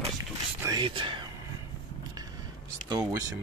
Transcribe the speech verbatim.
Тут стоит сто восемь.